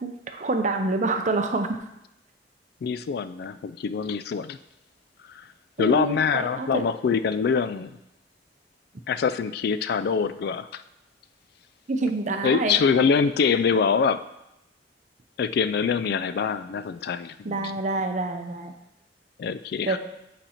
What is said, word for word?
คนดังหรือเปล่าตัวละครมีส่วนนะผมคิดว่ามีส่วนเดี๋ยวรอบหน้าเนาะเรามาคุยกันเรื่อง Assassin's Creed Shadow ดีกว่าได้เฮ้ยช่วยกันเรื่องเกมเลยว่าแบบเออเกมเนื้อเรื่องมีอะไรบ้างน่าสนใจได้ได้ได้ได้โอเค